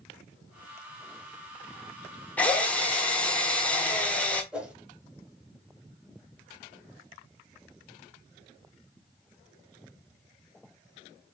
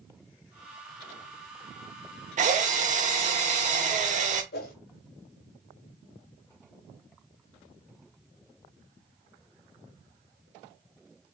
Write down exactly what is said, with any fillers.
(no speech)